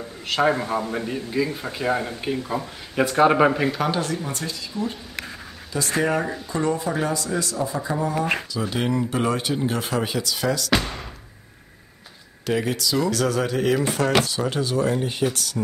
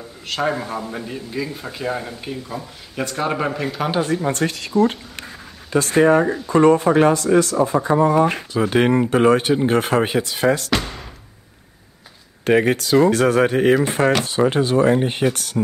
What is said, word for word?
Scheiben haben, wenn die im Gegenverkehr einem entgegenkommen. Jetzt gerade beim Pink Panther sieht man es richtig gut, dass der Color verglast ist auf der Kamera. So, den beleuchteten Griff habe ich jetzt fest. Der geht zu. Dieser Seite ebenfalls. Sollte so eigentlich jetzt